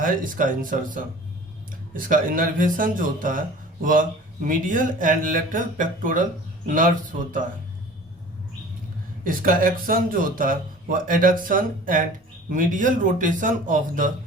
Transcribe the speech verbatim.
है इसका इंसर्शन। इसका इनर्वेशन जो होता है वह medial and lateral pectoral nerves होता है। इसका एक्शन जो होता है वह adduction and medial rotation of the